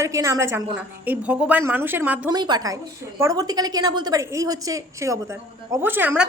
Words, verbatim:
কেনা আমরা জানবো না, এই ভগবান মানুষের মাধ্যমেই পাঠায়। পরবর্তীকালে কেনা বলতে পারি এই হচ্ছে সেই অবতার। অবশ্যই আমরা